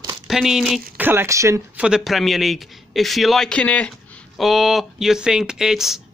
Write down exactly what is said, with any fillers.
Panini collection for the Premier League. If you're liking it or you think it's